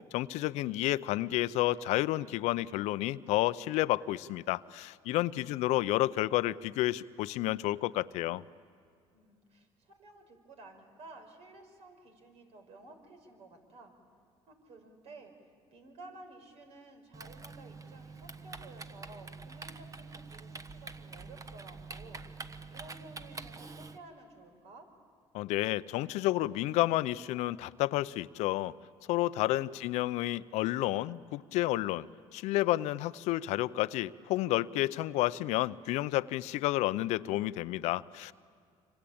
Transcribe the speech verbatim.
정치적인 이해관계에서 자유로운 기관의 결론이 더 신뢰받고 있습니다. 이런 기준으로 여러 결과를 비교해 보시면 좋을 것 같아요. 설명을 듣고 나니까 신뢰성 기준이 더 명확해진 것 같아. 아, 그런데 민감한 이슈는 자료마다 입장이 섞여 보여서 균형 잡힌 답을 찾기가 좀 어렵더라고. 이런 경우에는 어떻게 하면 좋을까? 어, 네, 정치적으로 민감한 이슈는 답답할 수 있죠. 서로 다른 진영의 언론, 국제 언론, 신뢰받는 학술 자료까지 폭넓게 참고하시면 균형 잡힌 시각을 얻는 데 도움이 됩니다.